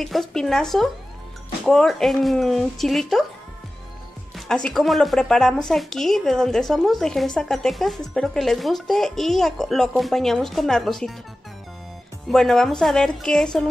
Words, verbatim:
rico espinazo con en chilito, así como lo preparamos aquí de donde somos, de Jerez, Zacatecas. Espero que les guste y lo acompañamos con arrocito. Bueno, vamos a ver qué solución